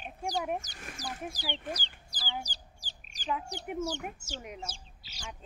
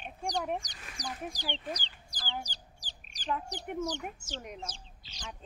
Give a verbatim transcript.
একেবারে মাঠের সাইডে আর প্রাকৃতির মধ্যে চলে এলাম। আর